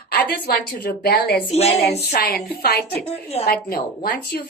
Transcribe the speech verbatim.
Others want to rebel as well yes. and try and fight it. yeah. But no, once you've